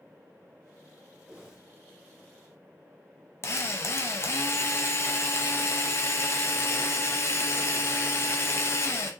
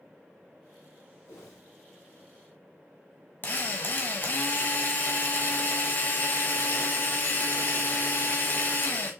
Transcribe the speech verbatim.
(no speech)